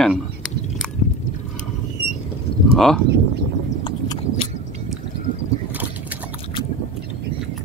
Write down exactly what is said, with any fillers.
Yan. Oh.